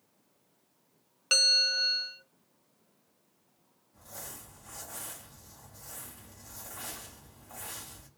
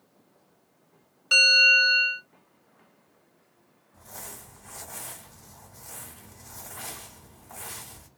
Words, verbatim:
(no speech)